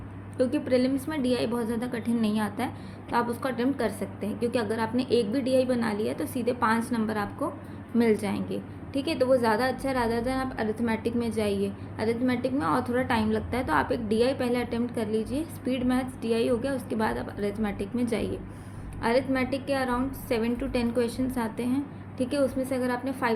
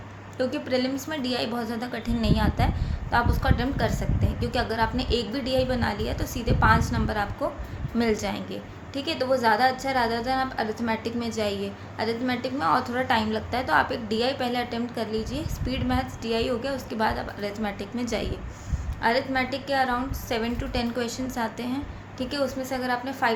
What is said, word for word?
क्योंकि प्रीलिम्स में D I बहुत ज़्यादा कठिन नहीं आता है, तो आप उसको अटेम्प्ट कर सकते हैं, क्योंकि अगर आपने एक भी डी आई बना लिया तो सीधे पाँच नंबर आपको मिल जाएंगे, ठीक है। तो वो ज़्यादा अच्छा रादर देन आप अरिथमेटिक में जाइए। अरिथमेटिक में और थोड़ा टाइम लगता है, तो आप एक डी आई पहले अटेम्प्ट कर लीजिए। स्पीड मैथ्स डी आई हो गया, उसके बाद आप अरिथमेटिक में जाइए। अरिथमेटिक के around seven to ten questions आते हैं, ठीक है। उसमें से अगर आपने फाइव